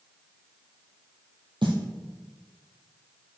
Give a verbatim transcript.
(no speech)